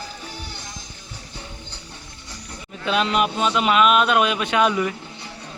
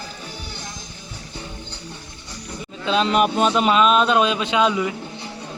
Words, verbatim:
मित्रांनो आपण आता महादरवाजापाशी आलोय